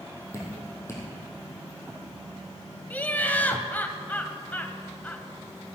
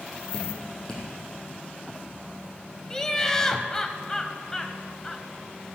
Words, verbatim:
(no speech)